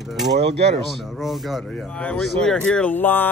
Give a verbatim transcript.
The Royal Gutters. The owner, Royal Gutter, yeah. Uh, we, we are here live.